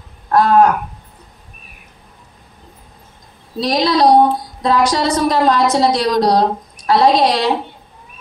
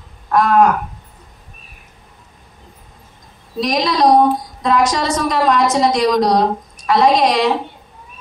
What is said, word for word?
నీళ్లను ద్రాక్షారసంగా మార్చిన దేవుడు అలాగే